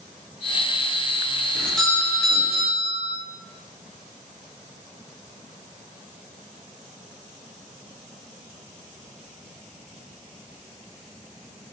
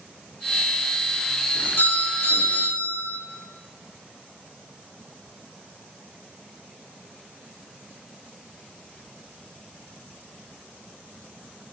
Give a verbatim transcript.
(no speech)